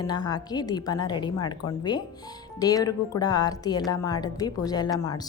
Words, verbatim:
ಹಾಕಿ ದೀಪನ ready ಮಾಡ್ಕೊಂಡ್ವಿ. ದೇವ್ರಿಗೂ ಕೂಡ ಆರತಿ ಎಲ್ಲ ಮಾಡಿದ್ವಿ, ಪೂಜೆ ಎಲ್ಲ ಮಾಡಿಸ್